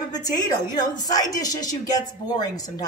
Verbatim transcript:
a potato. You know, the side dish issue gets boring sometimes.